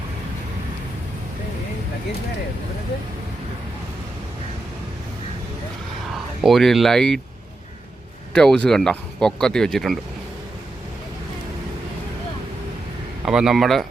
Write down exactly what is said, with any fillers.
ഒരു light house കണ്ട പൊക്കത്തി വെച്ചിട്ടുണ്ട്. അപ്പം നമ്മുടെ